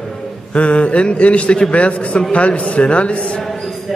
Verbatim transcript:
Ee, en, en içteki beyaz kısım pelvis renalis.